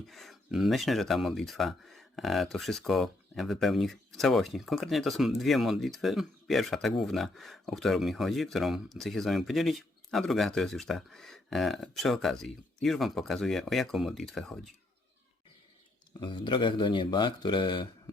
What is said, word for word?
Myślę, że ta modlitwa to wszystko wypełni w całości. Konkretnie to są dwie modlitwy. Pierwsza, ta główna, o którą mi chodzi, którą chcę się z wami podzielić, a druga to jest już ta przy okazji. Już wam pokazuję, o jaką modlitwę chodzi. W drogach do nieba, które